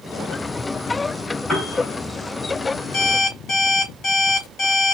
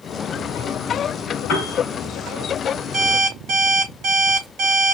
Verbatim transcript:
(no speech)